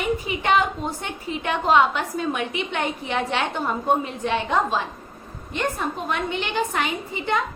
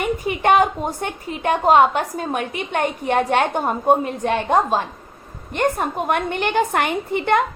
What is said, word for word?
Sine theta और cosec theta को आपस में मल्टीप्लाई किया जाए तो हमको मिल जाएगा वन। यस, हमको वन मिलेगा साइन थीटा